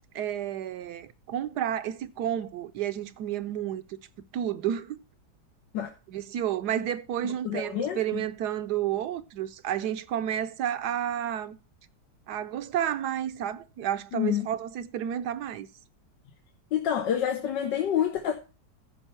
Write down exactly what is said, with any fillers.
é, comprar esse combo e a gente comia muito, tipo, tudo. Viciou. Mas depois de um Não tempo mesmo? experimentando outros, a gente começa a, a gostar mais, sabe? Eu acho que talvez Hum. falta você experimentar mais. Então, eu já experimentei muita